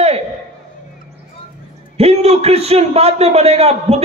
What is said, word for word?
Hindu Christian बाद में बनेगा,